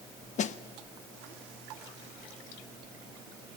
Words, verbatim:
(no speech)